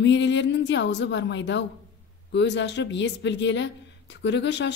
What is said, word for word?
Немерелерінің де аузы бармайды-ау. Көз ашып ес білгелі, түкірігі шашы